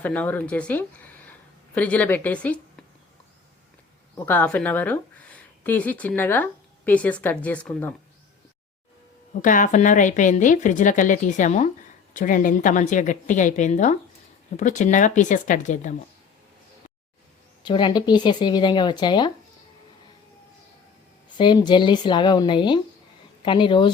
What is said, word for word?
Half an hour ఉంచేసి ఫ్రిడ్జ్లో పెట్టేసి ఒక హాఫ్ అన్ అవర్ తీసి చిన్నగా పీసెస్ కట్ చేసుకుందాం. ఒక హాఫ్ అన్ అవర్ అయిపోయింది, ఫ్రిడ్జ్లోకి వెళ్ళి తీసాము. చూడండి ఎంత మంచిగా గట్టిగా అయిపోయిందో. ఇప్పుడు చిన్నగా పీసెస్ కట్ చేద్దాము. చూడండి పీసెస్ ఏ విధంగా వచ్చాయో, సేమ్ జెల్లీస్ లాగా ఉన్నాయి. కానీ రోజు